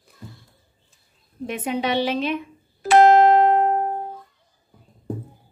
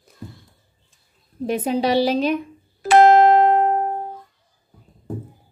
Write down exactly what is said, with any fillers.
बेसन डाल लेंगे।